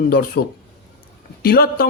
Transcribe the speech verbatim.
দর্শক তিলোত্তমা